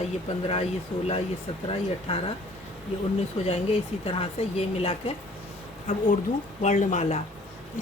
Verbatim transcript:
ये पंद्रह, ये सोलह, ये सत्रह, ये अठारह, ये उन्नीस हो जाएंगे। इसी तरह से ये मिला के अब उर्दू वर्णमाला